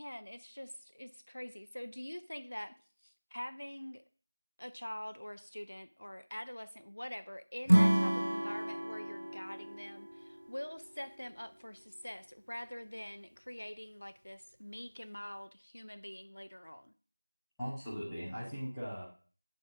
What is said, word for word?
Man, it's just, it's crazy. So do you think that having a child or a student or adolescent, whatever, in that type of environment where you're guiding them will set them up for success rather than creating like this meek and mild human being later on? Absolutely. I think uh,